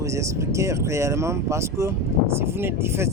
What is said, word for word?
vous expliquer réellement parce que si vous ne